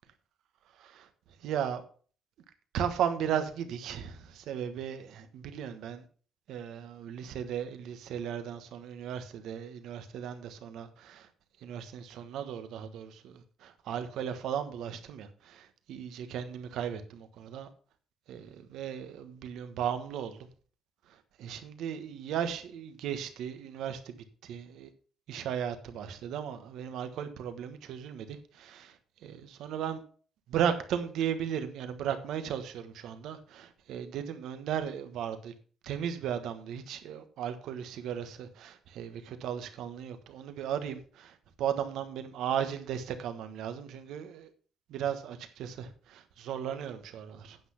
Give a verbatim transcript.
Ya kafam biraz gidik. Sebebi biliyorsun ben eee, lisede, liselerden sonra üniversitede, üniversiteden de sonra üniversitenin sonuna doğru daha doğrusu alkole falan bulaştım ya. İyice kendimi kaybettim o konuda. Eee, ve biliyorum bağımlı oldum. E şimdi yaş geçti, üniversite bitti, e, iş hayatı başladı ama benim alkol problemi çözülmedi. E, sonra ben bıraktım diyebilirim. Yani bırakmaya çalışıyorum şu anda. E, dedim Önder vardı. Temiz bir adamdı. Hiç e, alkolü, sigarası e, ve kötü alışkanlığı yoktu. Onu bir arayayım. Bu adamdan benim acil destek almam lazım. Çünkü biraz açıkçası zorlanıyorum şu aralar.